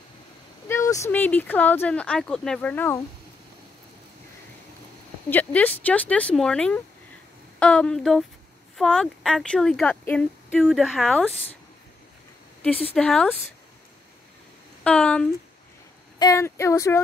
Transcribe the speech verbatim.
Those may be clouds and I could never know. J this just this morning, um, the fog actually got into the house. This is the house. Um, and it was really